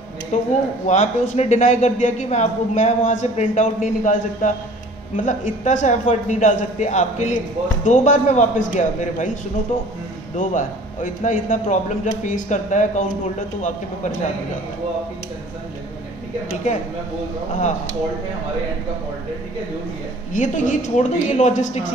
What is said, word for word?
तो वो वहाँ पे उसने डिनाई कर दिया कि मैं आपको मैं वहाँ से प्रिंट आउट नहीं निकाल सकता, मतलब इतना सा एफर्ट नहीं डाल सकते आपके लिए। दो बार मैं वापस गया मेरे भाई, सुनो तो, दो बार, और इतना इतना प्रॉब्लम जब फेस करता है अकाउंट होल्डर तो वाकई में परेशान हो जाता है। ठीक है, हाँ, फॉल्ट है हमारे एंड का फॉल्ट है, ठीक है, जो भी है ये तो ये छोड़ दो, ये लॉजिस्टिक्स